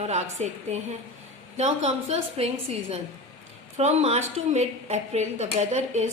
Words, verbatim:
और आग सेकते हैं। Now comes the spring season. From March to mid-April, the weather is